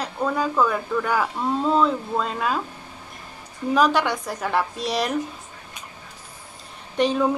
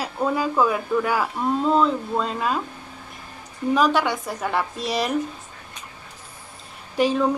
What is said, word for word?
Una cobertura muy buena, no te reseca la piel, te ilumina.